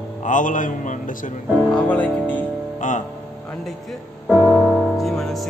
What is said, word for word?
ஆவலாய் அண்டை சேரும் ஆவலாய்க்கு டி ஆ அண்டைக்கு ஜி மைனஸ்